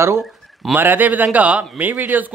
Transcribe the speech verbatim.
మరి అదే విధంగా మీ వీడియోస్